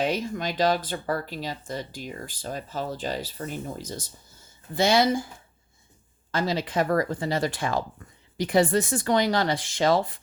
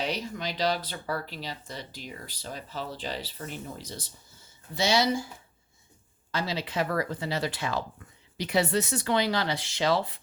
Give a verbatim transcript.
Okay, my dogs are barking at the deer, so I apologize for any noises. Then I'm going to cover it with another towel because this is going on a shelf